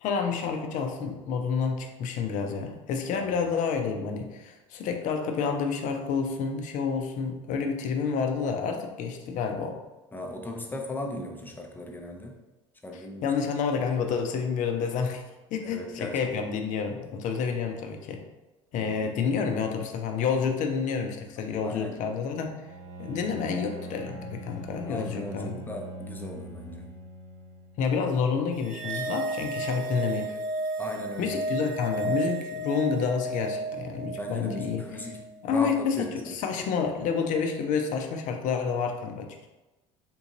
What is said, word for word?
Her an bir şarkı çalsın modundan çıkmışım biraz ya. Eskiden biraz daha öyleydim hani. Sürekli arka planda bir şarkı olsun, şey olsun. Öyle bir tribim vardı da artık geçti galiba o. Ha, otobüste falan dinliyor musun şarkıları genelde? Şarkı dinliyor Yanlış musun? anlama da kanka otobüse binmiyorum desem. Evet Şaka ya. yapıyorum dinliyorum. Otobüse biniyorum tabii ki. Ee, dinliyorum ya otobüste falan. Yolculukta dinliyorum işte kısa yolculuklarda zaten. Dinlemeyen yoktur herhalde be kanka Aynen, yolculukta. yolculukta güzel oluyor bence. Ya biraz zorunlu gibi şimdi. Ne yapacaksın ki şarkı dinlemeyip? Aynen öyle. Müzik güzel kanka. Müzik ruhun gıdası gerçekten yani. Müzik Bence de bence iyi. müzik, müzik Ama evet rahatlatıyor mesela çok bizi. saçma. Level C beş gibi böyle saçma şarkılar da var kanka açık.